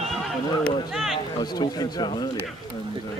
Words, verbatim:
I know what, I was talking to him earlier, and uh,